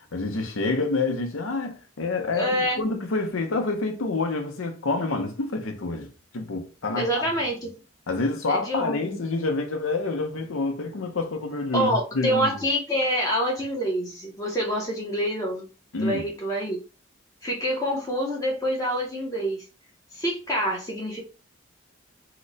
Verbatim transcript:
A gente chega, né? A gente, ah, é, é, É, quando que foi feito? Ah, foi feito hoje. Aí você come, mano. Isso não foi feito hoje. Tipo, tá na cara. exatamente. Às vezes só É a de ontem. aparência a gente já vê que já, é, eu já vi feito ontem. Como eu faço pra comer o de hoje? Oh, tem um aqui que é aula de inglês. Se você gosta de inglês, ó, tu vai, Hum, tu vai ir. Fiquei confuso depois da aula de inglês. Sicar significa